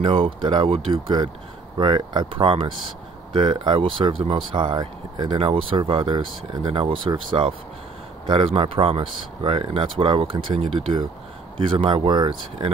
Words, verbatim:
know that I will do good, right? I promise that I will serve the Most High, and then I will serve others, and then I will serve self. That is my promise, right? And that's what I will continue to do. These are my words, and